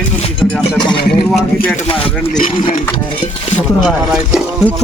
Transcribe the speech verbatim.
అంత